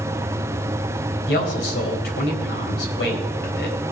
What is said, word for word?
He also sold twenty pounds weight of it.